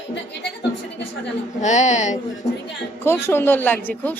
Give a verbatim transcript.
হ্যাঁ খুব সুন্দর লাগছে, খুব